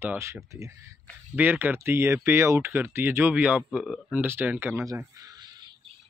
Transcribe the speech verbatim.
बर्दाश्त करती है, बेयर करती है, पे आउट करती है, जो भी आप अंडरस्टैंड करना चाहें।